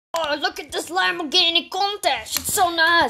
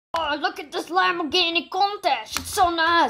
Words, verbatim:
Oh, look at this Lamborghini Countach. It's so nice.